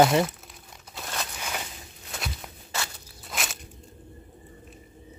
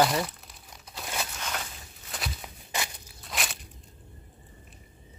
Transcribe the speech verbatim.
है।